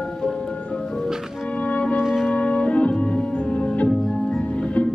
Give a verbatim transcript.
(no speech)